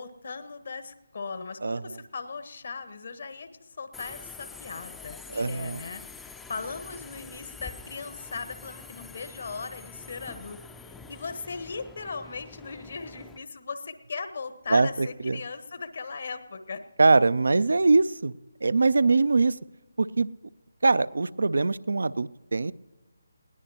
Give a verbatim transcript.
Voltando da escola, mas quando você Aham. falou Chaves, eu já ia te soltar essa piada, que é, Aham. né, falamos no início da criançada falando que não vejo a hora de ser adulto. E você literalmente nos dias difícil, você quer voltar a Essa ser criança. criança daquela época. Cara, mas é isso, é mas é mesmo isso, porque, cara, os problemas que um adulto tem